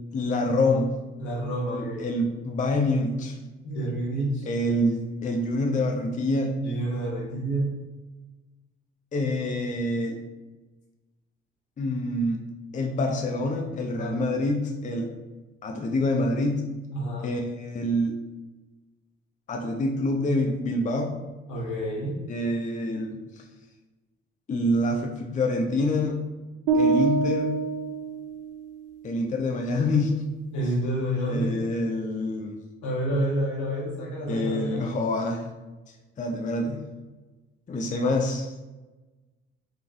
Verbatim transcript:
La Roma, La Roma, ok. el Bayern Múnich, Bayern Múnich, el, el Junior de Barranquilla, Junior de Barranquilla, eh, mm, el Barcelona, el Real Madrid, el Atlético de Madrid, ajá, el Athletic Club de Bil- Bilbao, ok. el- la F- Fiorentina, el Inter, el Inter de Miami, El Inter de Miami. el... A ver, a ver, a ver, a ver, sácala, sácala, eh, sácala. joa, espérate, espérate, me sé más.